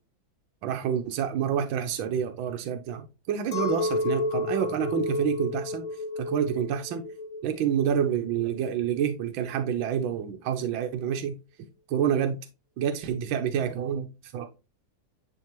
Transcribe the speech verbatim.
راحوا سا- مره واحده راح السعوديه وطور رسالتها، كل الحاجات دي برضه اثرت ان هي تقارن. ايوه انا كنت كفريق كنت احسن، ككواليتي كنت احسن، لكن المدرب اللي جا- اللي جه واللي كان حب اللعيبه وحافظ اللعيبه ماشي. كورونا جت جت في الدفاع بتاعي كمان،